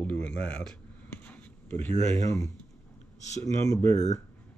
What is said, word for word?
doing that. But here I am sitting on the bear